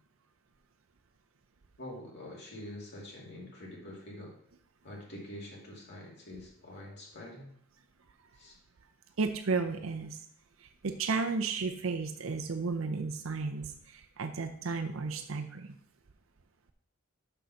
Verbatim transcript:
Oh, uh, she is such an incredible figure. Her dedication to science is awe-inspiring. It really is. The challenge she faced as a woman in science at that time are staggering.